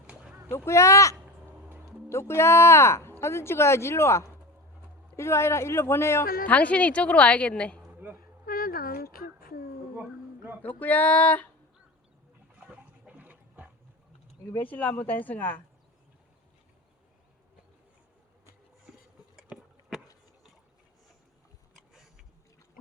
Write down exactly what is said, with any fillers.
덕구야! 덕구야! 사진 찍어야지. 일로 와. 일로 와, 일로 보내요. 당신이 이쪽으로 와야겠네. 하나도 안 키고. 덕구야! 이거 매실나무다, 혜승아.